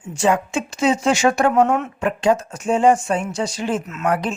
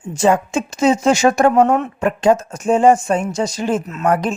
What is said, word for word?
जागतिक तीर्थक्षेत्र म्हणून प्रख्यात असलेल्या साईंच्या शिर्डीत मागील